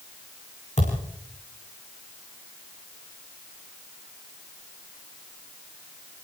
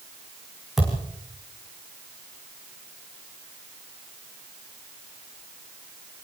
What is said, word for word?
(no speech)